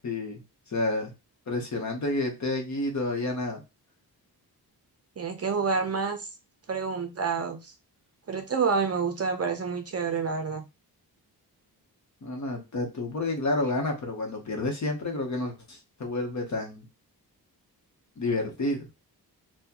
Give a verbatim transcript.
Sí, o sea, impresionante que esté aquí y todavía nada. Tienes que jugar más preguntados. Pero este juego a mí me gusta, me parece muy chévere, la verdad. No, no, te- tú porque claro ganas, pero cuando pierdes siempre creo que no se vuelve tan divertido.